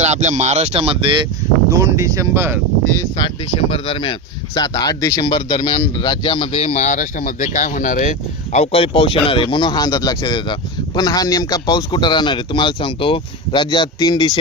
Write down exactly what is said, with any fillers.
आपल्या महाराष्ट्रामध्ये दोन डिसेंबर ते सात डिसेंबर दरम्यान सात आठ डिसेंबर दरम्यान राज्यामध्ये महाराष्ट्रामध्ये काय होणार आहे, अवकाळी पाऊस येणार आहे, म्हणून हा अंदाज लक्षात येतात. पण हा नेमका पाऊस कुठं राहणार आहे तुम्हाला सांगतो. राज्यात तीन डिसेंबर